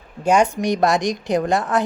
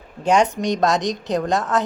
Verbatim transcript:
Gas मी बारीक ठेवला आहे.